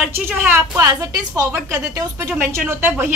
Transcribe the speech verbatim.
पर्ची जो है आपको एज इट इज फॉरवर्ड कर देते हैं, उस पर जो मेंशन होता है वही